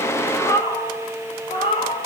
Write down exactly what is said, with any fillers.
(no speech)